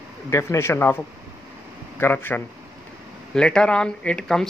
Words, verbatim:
definition of corruption. Later on, it comes